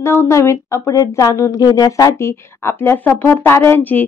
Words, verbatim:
नवनवीन अपडेट जाणून घेण्यासाठी आपल्या सफर ताऱ्यांची